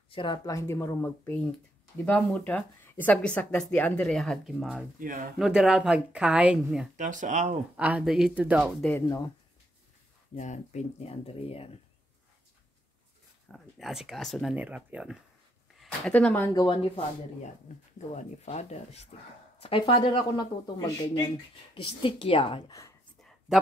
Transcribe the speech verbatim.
Si Rat lang hindi marunong mag-paint. Di ba, Muta? Isag-isakdas di Andrea had gimal. Yeah. No, the Ralph had kind. Yeah. That's how. Ah, the ito daw din, no? Yan, paint ni Andrea yan. Ah, si kaso na ni Rap yun. Ito naman, gawa ni Father yan. Gawa ni Father. Stick. Sa kay Father ako natutong mag-ganyan. Stick, yeah.